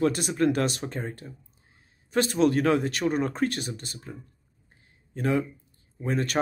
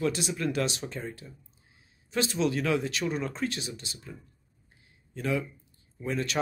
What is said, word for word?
what discipline does for character. First of all, you know that children are creatures of discipline. You know, when a child